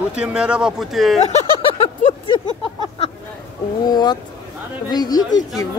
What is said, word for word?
Putin, merhaba Putin. Putin. Вот. Вы видите?